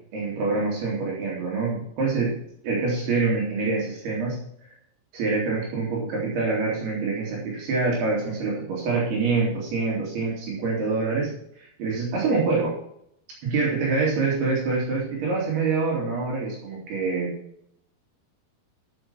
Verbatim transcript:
en programación, por ejemplo, ¿no? ¿Cuál es el, el caso sería una ingeniería de sistemas? Si directamente con un poco de capital agarras una inteligencia artificial, pagas, no sé, lo que costará quinientos, cien, ciento cincuenta dólares, y dices, hazme un juego, quiero que tenga esto, esto, esto, esto, esto, y te lo hace media hora, una hora, y es como que